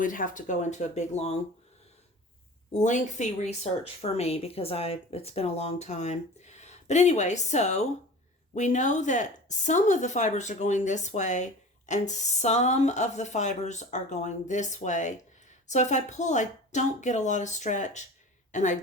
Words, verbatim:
would have to go into a big, long, lengthy research for me because I it's been a long time. But anyway, so we know that some of the fibers are going this way and some of the fibers are going this way. So if I pull, I don't get a lot of stretch and I